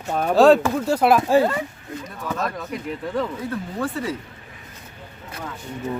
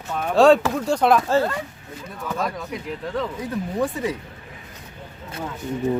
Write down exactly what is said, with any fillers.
ওই পুকুরটা সরা এই এই তো মোষ রে